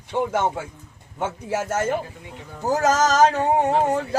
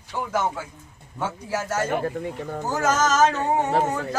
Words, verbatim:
છોડાઓ કઈ ભક્તિ યાદ આવ્યો પુરાણું